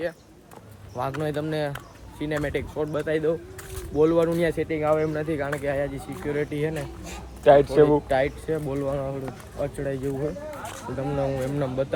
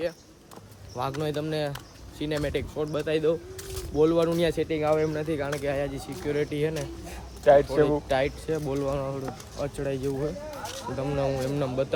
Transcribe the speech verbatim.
વાઘનો તમને cinematic shot બતાવી દઉં. બોલવાનું ત્યાં સેટિંગ આવે એમ નથી, કારણ કે અહીંયા જે સિક્યોરિટી છે ને ટાઈટ છે ટાઈટ છે બોલવાનું થોડું અચડાઈ જેવું હોય, તો તમને હું એમને બતાવું.